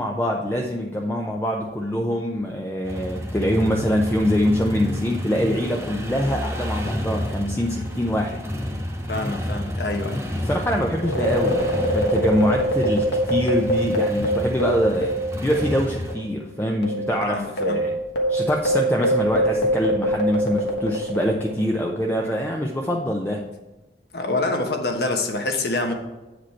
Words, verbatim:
مع بعض لازم يتجمعوا مع بعض كلهم. آه، تلاقيهم مثلا في يوم زي يوم شم النسيم تلاقي العيله كلها قاعده مع بعضها خمسين ستين واحد. فاهمك فاهمك ايوه. بصراحه انا ما بحبش ده قوي التجمعات الكتير دي، يعني مش بحب بقى بيبقى في دوشه كتير فاهم، مش بتعرف آه، مش هتعرف تستمتع مثلا مع الوقت، عايز تتكلم مع حد مثلا ما شفتوش بقالك كتير او كده، فيعني مش بفضل ده. ولا انا بفضل ده، بس بحس ليها